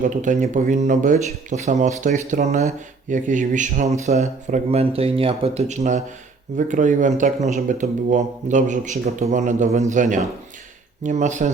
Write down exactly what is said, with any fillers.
Tutaj nie powinno być. To samo z tej strony. Jakieś wiszące fragmenty i nieapetyczne wykroiłem tak, no żeby to było dobrze przygotowane do wędzenia. Nie ma sensu